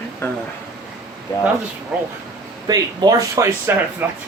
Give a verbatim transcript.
Uh, That'll just roll. Bait, large twice seven for that.